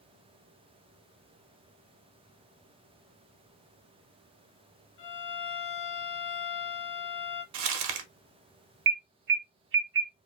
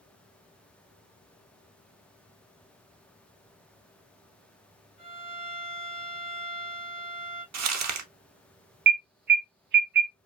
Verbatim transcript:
(no speech)